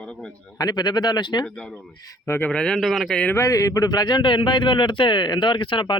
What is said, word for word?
అన్ని పెద్ద పెద్ద వచ్చినాయి. ఓకే, ప్రజెంట్ మనకి ఎనభై ఇప్పుడు ప్రజెంట్ ఎనభై ఐదు వేలు పెడితే ఎంతవరకు ఇస్తాను పాలు?